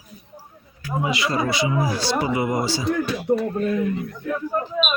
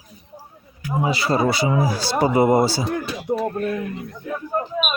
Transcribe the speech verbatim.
Матч хороший, мені сподобалося.